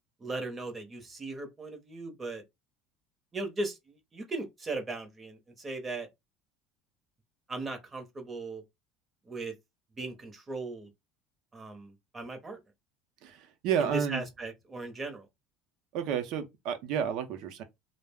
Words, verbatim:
let her know that you see her point of view, but, you know, just y you can set a boundary and and say that I'm not comfortable with being controlled, um, by my partner Yeah, in this and aspect or in general. Okay, so, uh, yeah, I like what you're saying.